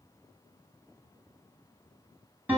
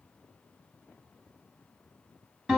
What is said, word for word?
(no speech)